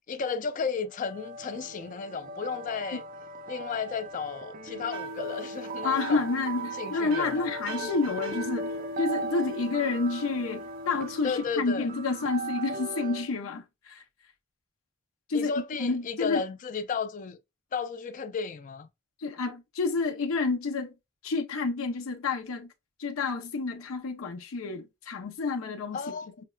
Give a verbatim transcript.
一个人就可以成成型的那种，不用再另外再找其他五个人啊。那兴趣那那那还是有的，就是就是自己一个人去到处去看店，这个算是一个兴趣吗？就是、你说第一个人自己到处、就是、到处去看电影吗？就啊，就是一个人就是去探店，就是到一个就到新的咖啡馆去尝试他们的东西， oh. 就是